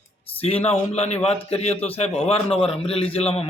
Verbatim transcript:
સિંહના હુમલાની વાત કરીએ તો સાહેબ અવારનવાર અમરેલી જિલ્લામાં